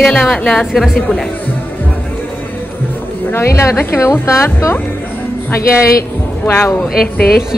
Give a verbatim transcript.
Mira la, la sierra circular. Bueno, a mí la verdad es que me gusta harto. Aquí hay, wow, este es